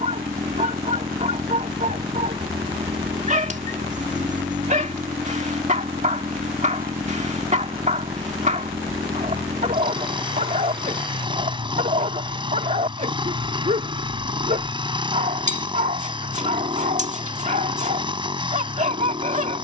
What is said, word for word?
(no speech)